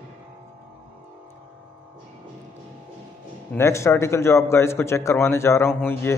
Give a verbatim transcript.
next article जो आप guys को चेक करवाने जा रहा हूँ ये